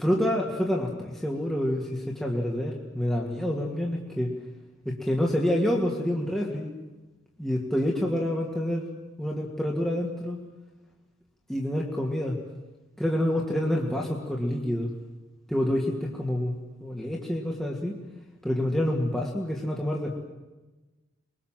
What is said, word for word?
Fruta, fruta no estoy seguro si se echa a perder. Me da miedo también, es que, es que no sería yo, pues sería un refri. Y estoy hecho para mantener una temperatura dentro y tener comida. Creo que no me gustaría tener vasos con líquido. Tipo, tú dijiste es como, como leche y cosas así, pero que me tiran un vaso que se van a tomar después.